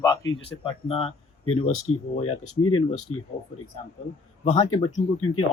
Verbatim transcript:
बाकी जैसे पटना यूनिवर्सिटी हो या कश्मीर यूनिवर्सिटी हो फॉर एग्जांपल, वहाँ के बच्चों को क्योंकि